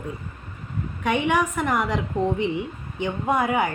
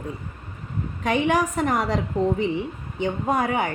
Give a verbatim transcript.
கைலாசநாதர் கோவில் எவ்வாறு